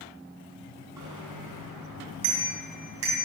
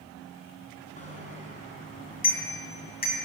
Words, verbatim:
(no speech)